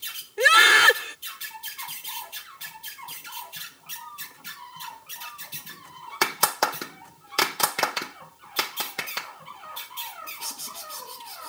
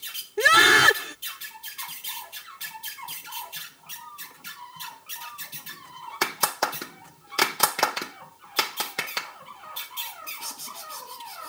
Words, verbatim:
(no speech)